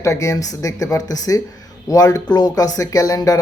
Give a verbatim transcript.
একটা গেমস দেখতে পারতেছি, ওয়ার্ল্ড ক্লক আছে, ক্যালেন্ডার